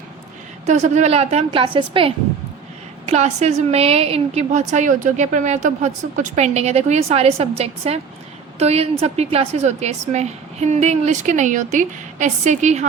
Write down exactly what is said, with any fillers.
तो सबसे पहले आते हैं हम क्लासेस पे। क्लासेस में इनकी बहुत सारी हो चुकी है, पर मेरा तो बहुत कुछ पेंडिंग है। देखो ये सारे सब्जेक्ट्स हैं, तो ये इन सब की क्लासेस होती है। इसमें हिंदी इंग्लिश की नहीं होती, एसए की हाँ